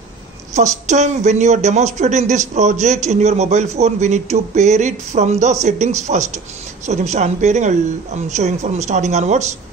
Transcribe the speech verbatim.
First time when you are demonstrating this project in your mobile phone, we need to pair it from the settings first. So I'm pairing, I'm showing from starting onwards.